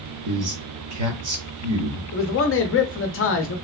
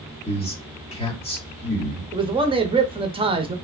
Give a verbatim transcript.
Is cats you? It was the one they had ripped from the ties.